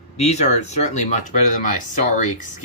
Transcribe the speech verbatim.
These are certainly much better than my sorry excuse.